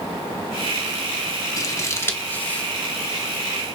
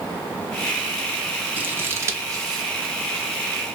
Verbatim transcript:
(no speech)